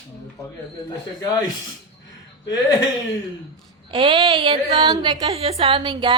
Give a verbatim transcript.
Pakialam na siya, guys. Hey! Eh, yan po ang request niya sa amin, guys.